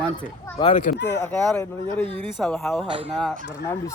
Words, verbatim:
maanta waarkan akhayaar dhalinyaro Yiriisa waxa uu haynaa barnaamij